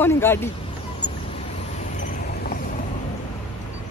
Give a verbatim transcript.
गाड़ी